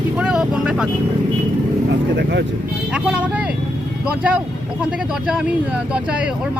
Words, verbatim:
কি করে ও বন্যায় পা দিতে পারে? আজকে দেখা হয়েছে, এখন আমাকে দরজাও ওখান থেকে দরজা আমি দরজায় ওর